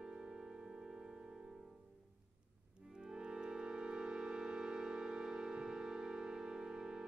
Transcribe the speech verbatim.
(no speech)